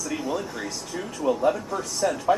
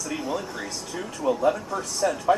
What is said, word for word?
will increase two to eleven percent by